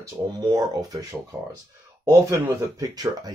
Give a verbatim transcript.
or more official cars, often with a picture